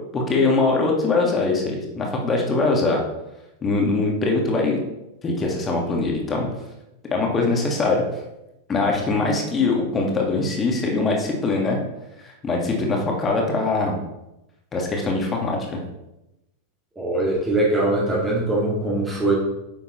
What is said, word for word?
Porque uma hora ou outra tu vai usar isso aí. Na faculdade tu vai usar. No, no emprego tu vai ter que acessar uma planilha. Então, é uma coisa necessária. Mas eu acho que mais que o computador em si, seria uma disciplina, né? Uma disciplina focada para essa questão de informática. Olha, que legal, né? Tá vendo como, como foi